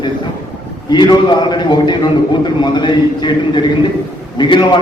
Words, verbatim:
ఈ రోజు ఆల్రెడీ ఒకటి రెండు బూతులు మొదలై చేయడం జరిగింది. మిగిలిన